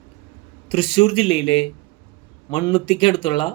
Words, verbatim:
തൃശ്ശൂർ ജില്ലയിലെ മണ്ണുത്തിക്കടുത്തുള്ള